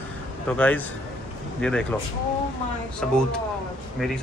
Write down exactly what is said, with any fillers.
तो गाइज ये देख लो सबूत मेरी